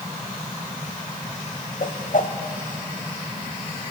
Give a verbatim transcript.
(no speech)